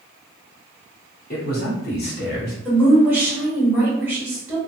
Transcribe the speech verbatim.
It was up these stairs. The moon was shining right where she stood.